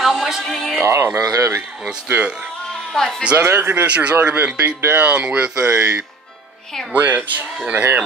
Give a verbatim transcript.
How much do you use? I don't know, heavy. Let's do it. That air conditioner's already been beat down with a hammer. wrench and a hammer.